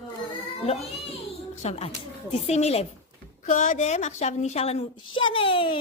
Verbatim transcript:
לא, עכשיו את. תשימי לב. קודם, עכשיו נשאר לנו שמש.